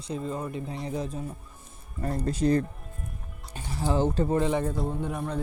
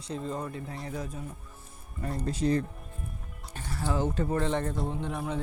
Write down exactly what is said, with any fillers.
সেই বিবাহটি ভেঙে দেওয়ার জন্য অনেক বেশি উঠে পড়ে লাগে। তো বন্ধুরা আমরা